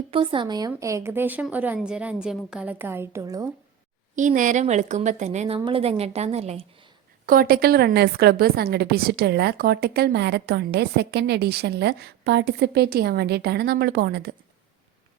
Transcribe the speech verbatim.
ഇപ്പോൾ സമയം ഏകദേശം ഒരു അഞ്ചര അഞ്ചേ മുക്കാലൊക്കെ ആയിട്ടുള്ളൂ. ഈ നേരം വെളുക്കുമ്പോൾ തന്നെ നമ്മളിത് എങ്ങോട്ടാന്നല്ലേ, Kottakkal runners club സംഘടിപ്പിച്ചിട്ടുള്ള Kottakkal മാരത്തോണിൻ്റെ second എഡിഷനിൽ participate ചെയ്യാൻ വേണ്ടിയിട്ടാണ് നമ്മൾ പോണത്.